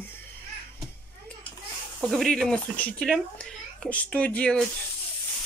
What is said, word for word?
Поговорили мы с учителем, что делать